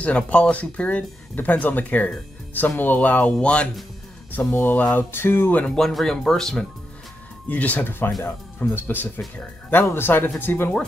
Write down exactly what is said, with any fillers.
In a policy period, it depends on the carrier. Some will allow one, some will allow two and one reimbursement. You just have to find out from the specific carrier. That'll decide if it's even worth